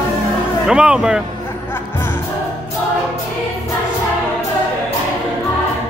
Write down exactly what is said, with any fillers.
Come on, bro.